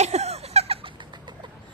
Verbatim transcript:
(no speech)